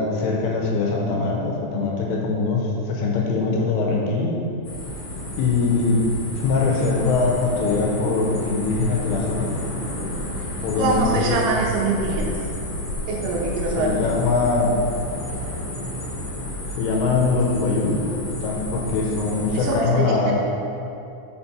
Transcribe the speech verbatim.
cerca de la ciudad de Santa Marta. Santa Marta queda como unos sesenta kilómetros de Barranquilla y es una reserva custodiada por indígenas clásicos. ¿Cómo se llaman esos indígenas? Esto es lo que quiero saber. Se llama, se llaman los Toyos, porque son cercanos a